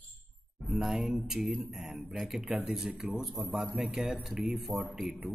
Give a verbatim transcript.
nineteen N bracket कर दीजिए close और बाद में क्या है थ्री फोर्टी टू